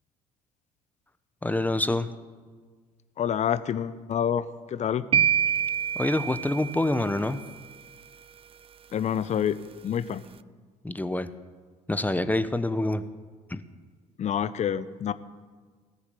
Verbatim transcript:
Hola Alonso, Hola, estimado, ¿qué tal? ¿hoy tú jugaste algún Pokémon o no? Hermano, soy muy fan. Yo igual, no sabía que erais fan de Pokémon. No, es que no.